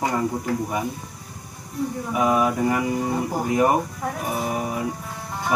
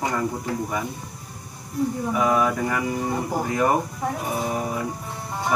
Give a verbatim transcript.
pengangkut tumbuhan uh, dengan beliau uh,